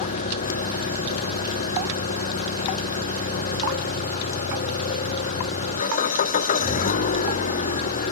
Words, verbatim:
(no speech)